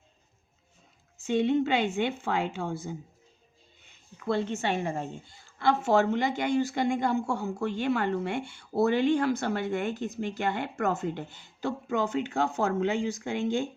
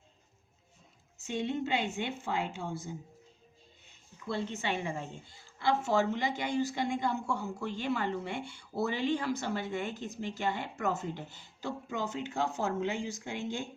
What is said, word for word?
Selling price है five thousand, equal की sign लगाइए। अब फॉर्मूला क्या यूज़ करने का हमको हमको ये मालूम है, ओरली हम समझ गए कि इसमें क्या है, प्रॉफिट है, तो प्रॉफिट का फॉर्मूला यूज़ करेंगे।